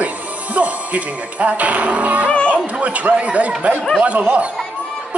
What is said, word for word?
Not hitting a cat. Onto a tray, they've made quite a lot.